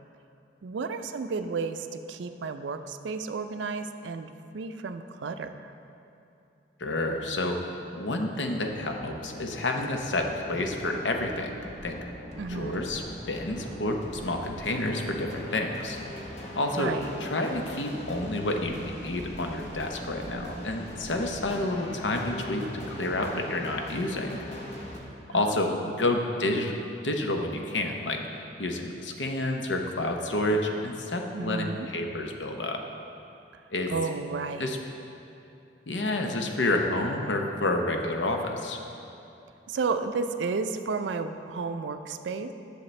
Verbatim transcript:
What are some good ways to keep my workspace organized and free from clutter? Sure. So, one thing that helps is having a set place for everything. Think Mm-hmm. drawers, bins, or small containers for different things. Also, Right. try to keep only what you need on your desk right now and set aside a little time each week to clear out what you're not using. Also, go dig- digital when you can, like using scans or cloud storage instead of letting Mm-hmm. papers build up. Is Oh, right. this Yeah, is this for your home or for a regular office? So this is for my home workspace.